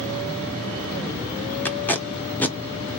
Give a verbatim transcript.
(no speech)